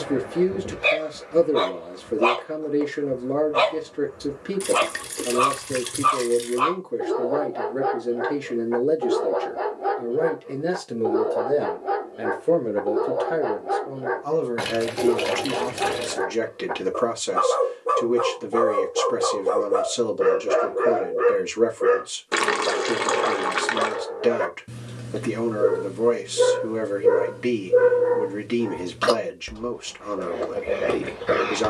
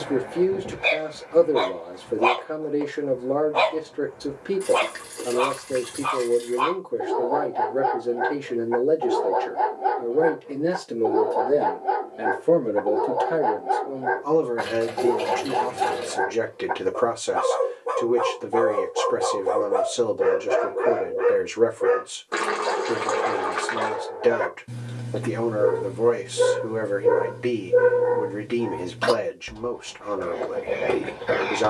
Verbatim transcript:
refused to pass other laws for the accommodation of large districts of people unless those people would relinquish the right of representation in the legislature, a right inestimable to them and formidable to tyrants. Oliver had been too often subjected to the process to which the very expressive monosyllable just recorded bears reference, to entertain the smallest doubt that the owner of the voice, whoever he might be, would redeem his pledge most honorably.